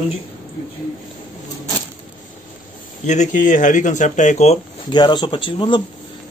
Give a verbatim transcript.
जी ये देखिए, ये हैवी कंसेप्ट है एक और ग्यारह सौ पच्चीस, मतलब